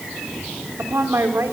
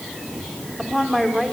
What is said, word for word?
Upon my right